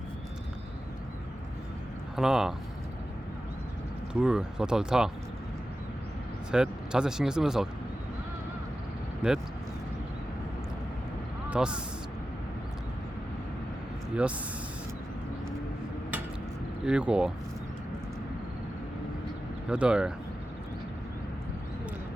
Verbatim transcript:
하나, 둘, 좋다 좋다. 셋, 자세 신경 쓰면서. 넷, 다섯, 여섯, 일곱, 여덟,